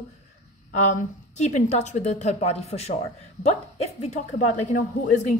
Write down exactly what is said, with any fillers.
um, keep in touch with the third party for sure. But if we talk about like, you know, who is going